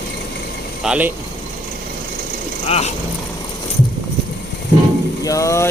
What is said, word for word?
Tali. Ah. Yo.